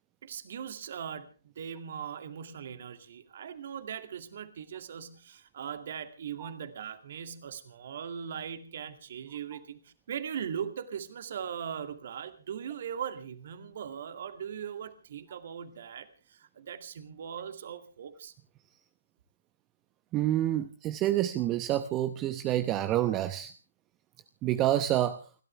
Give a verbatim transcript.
It gives uh, them uh, emotional energy. I know that Christmas teaches us uh, that even the darkness, a small light can change everything. When you look the Christmas, uh, Rukraj, do you ever remember or do you ever think about that that symbols of hopes? Hmm, I say the symbols of hopes is like around us because uh,